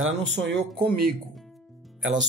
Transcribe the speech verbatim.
Ela não sonhou comigo, ela